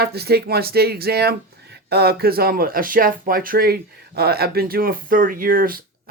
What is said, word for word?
have to take my state exam because uh, I'm a, a chef by trade. Uh, I've been doing it for thirty years.